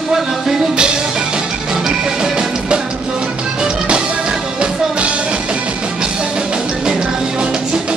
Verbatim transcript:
(no speech)